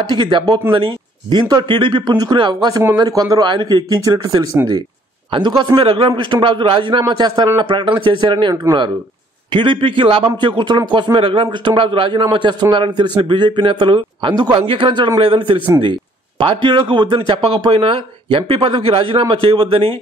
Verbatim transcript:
పార్టీకి దెబ్బవుతుందని, దీంతో టీడీపీ పుంజుకునే అవకాశం ఉందని కొందరు ఆయనకు ఎక్కించినట్లు తెలిసింది. అందుకోసమే రఘురామకృష్ణంరాజు రాజీనామా చేస్తారన్న ప్రకటన చేశారని అంటున్నారు. టీడీపీకి లాభం చేకూర్చడం కోసమే రఘురామకృష్ణంరాజు రాజీనామా చేస్తున్నారని తెలిసిన బీజేపీ నేతలు అందుకు అంగీకరించడం లేదని తెలిసింది. పార్టీలోకి వద్దని చెప్పకపోయినా ఎంపీ పదవికి రాజీనామా చేయవద్దని,